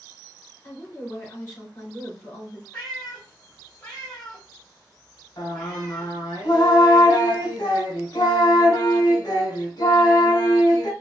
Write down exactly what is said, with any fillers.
I wonder where I shall find room for all his...